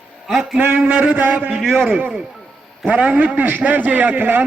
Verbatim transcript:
Atlayanları da biliyoruz. Karanlık güçlerce yakılan